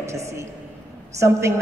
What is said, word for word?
to see something